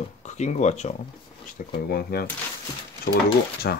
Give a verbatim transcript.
크긴 것 같죠? 이건 그냥 접어두고, 자